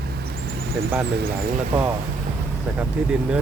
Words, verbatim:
เป็นบ้านหนึ่งหลังแล้วก็นะครับที่ดินเนื้อ